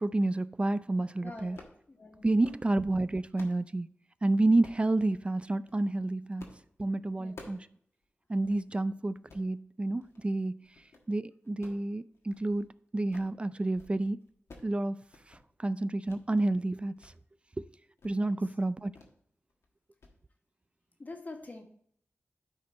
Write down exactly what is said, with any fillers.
Protein is required for muscle repair. We need carbohydrates for energy, and we need healthy fats, not unhealthy fats, for metabolic function. And these junk food create, you know, they they they include they have actually a very lot of concentration of unhealthy fats, which is not good for our body. That's the thing.